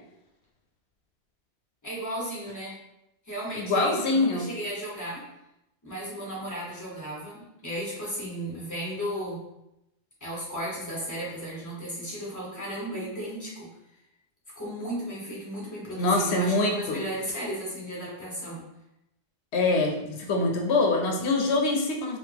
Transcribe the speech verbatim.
É igualzinho, né? Realmente é isso. Eu nunca Igualzinho. cheguei a jogar, mas o meu namorado jogava. E aí, tipo assim, vendo é, os cortes da série, apesar de não ter assistido, eu falo, caramba, é idêntico. Ficou muito bem feito, muito bem produzido. Nossa, é Eu acho que é uma das muito. melhores séries, assim, de adaptação. É, ficou muito boa. Nossa, e o jogo em si, quando